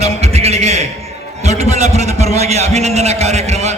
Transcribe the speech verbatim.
ದಂಪತಿಗಳಿಗೆ ದೊಡ್ಡಬಳ್ಳಾಪುರದ ಪರವಾಗಿ ಅಭಿನಂದನಾ ಕಾರ್ಯಕ್ರಮ.